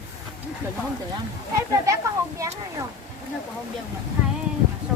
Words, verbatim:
Đừng không chị ăn. Thế bé có hôn giang hay không? Nó có hôn giang mà thay